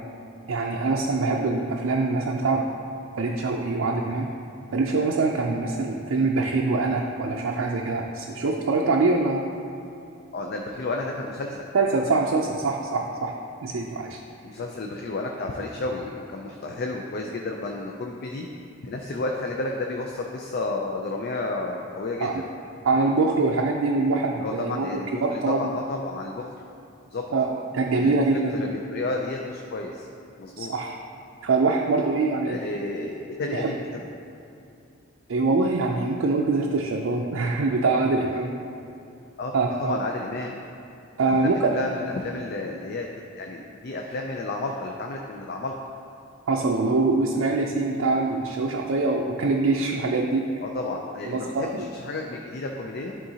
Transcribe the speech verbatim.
يعني أنا مثلًا باحب الأفلام مثلًا بتاع فريد شوقي وعادل إمام. فريد شوقي مثلًا كان مثل فيلم البخيل وأنا والّا مش عارف حاجة زي كده، بس شُفت اتفرّجت عليه والّا؟ آه، ده البخيل وأنا ده كان مسلسل. مسلسل صح، مسلسل صح، صح، صح، نسيت معلش. مسلسل البخيل وأنا بتاع فريد شوقي، وكان مست حلو وكويس جدًا وكان كوميدي في نفس الوقت خلّي بالك ده بيوصّل قصة درامية قوية جدًا. عن عن البُخل والحاجات دي آه والواحد طبعًا ينُط البُخل طبعًا، يتوتّر. آه طبعًا عن البُخل، بالضبط. آه، كانت جميلة جدًا. بالفكر بالطريقة ديّة ماشي كويس، مضبوط. صح. فالواحد برضه إيه يعني آآ إيه تاني بيحب فيلم بتحبه؟ آآ والله يعني ممكن نقول جزيرة الشيطان بتاع عادل إمام. آه، آه، آه طبعًا آه. عادل إمام. آآ الأفلام دي كلّها ممكن من الأفلام ال اللي هي بت يعني دي أفلام من العمالقة، اللي اتعملت من العمالقة. حصل والله وإسماعيل ياسين بتاع الشاويش عطية وكان الجيش والحاجات دي. آه طبعًا. آآ ما مسخرة. بتحبش تشوف حاجة ج جديدة كوميدية؟